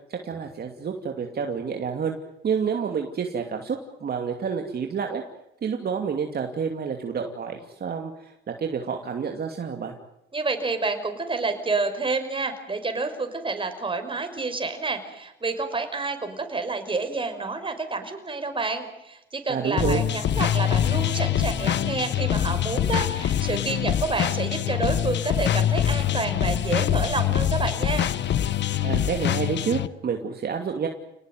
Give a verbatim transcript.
Chắc chắn là sẽ giúp cho việc trao đổi nhẹ nhàng hơn. Nhưng nếu mà mình chia sẻ cảm xúc mà người thân là chỉ im lặng ấy, thì lúc đó mình nên chờ thêm hay là chủ động hỏi xem là cái việc họ cảm nhận ra sao hả bạn? Như vậy thì bạn cũng có thể là chờ thêm nha, để cho đối phương có thể là thoải mái chia sẻ nè. Vì không phải ai cũng có thể là dễ dàng nói ra cái cảm xúc ngay đâu bạn. Chỉ cần À đúng là rồi, bạn nhắn rằng là bạn luôn sẵn sàng lắng nghe khi mà họ muốn đó. Sự kiên nhẫn của bạn sẽ giúp cho đối phương có thể cảm thấy an toàn và dễ mở lòng hơn các bạn nha. à, cái này hay đấy chứ, mình cũng sẽ áp dụng nhé.